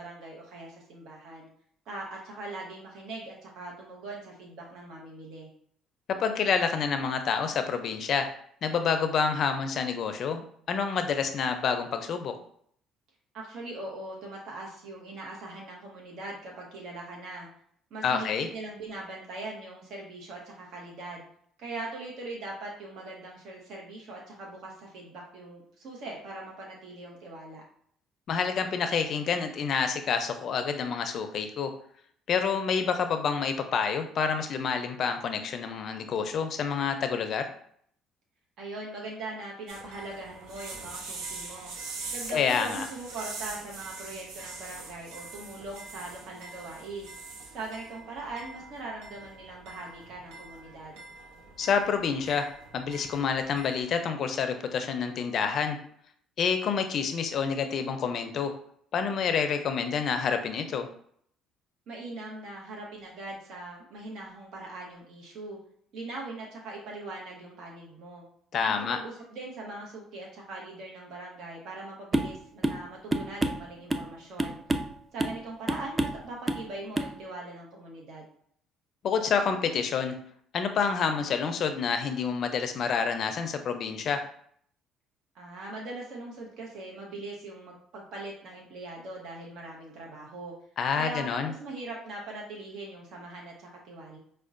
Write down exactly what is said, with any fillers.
barangay o kaya sa simbahan. Ta at saka laging makinig at saka tumugon sa feedback ng mamimili. Kapag kilala ka na ng mga tao sa probinsya, nagbabago ba ang hamon sa negosyo? Ano ang madalas na bagong pagsubok? Actually, oo, tumataas yung inaasahan ng komunidad kapag kilala ka na. Mas mahigpit Okay. nilang binabantayan yung serbisyo at saka kalidad. Kaya tuloy-tuloy dapat yung magandang ser- serbisyo at saka bukas sa feedback yung susi para mapanatili yung tiwala. Mahalagang pinakikinggan at inaasikaso ko agad ang mga sukay ko. Pero may iba ka pa bang maipapayo para mas lumalim pa ang koneksyon ng mga negosyo sa mga tagalugar? Ayun, maganda na pinapahalagahan mo yung mga suki mo. Dagdag mo Kaya nga, pang sumuporta sa mga proyekto ng barangay o tumulong sa lokal na gawain. Sa ganitong paraan, mas nararamdaman nilang bahagi ka ng komunidad. sa probinsya, mabilis kumalat ang balita tungkol sa reputasyon ng tindahan. Eh kung may chismis o negatibong komento, paano mo ire-recommenda na harapin ito? Mainam na harapin agad sa mahinahong paraan yung issue. Linawin at saka ipaliwanag yung panig mo. Tama. Makipag-usap din sa mga suki at saka leader ng barangay para mapabilis na matugunan yung maling impormasyon. Sa ganitong paraan, mapapatibay mo yung tiwala ng komunidad. Bukod sa kompetisyon, ano pa ang hamon sa lungsod na hindi mo madalas mararanasan sa probinsya? Ah, madalas sa lungsod kasi mabilis yung magpagpalit ng empleyado dahil maraming trabaho. Ah, Kaya ganon. mas mahirap na panatilihin yung samahan at saka tiwala.